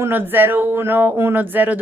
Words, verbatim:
uno zero uno, uno zero due